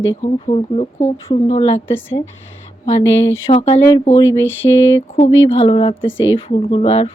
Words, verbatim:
দেখুন ফুলগুলো খুব সুন্দর লাগতেছে, মানে সকালের পরিবেশে খুবই ভালো লাগতেছে এই ফুলগুলো। আর